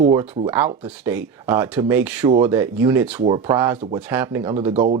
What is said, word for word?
throughout the state uh, to make sure that units were apprised of what's happening under the Golden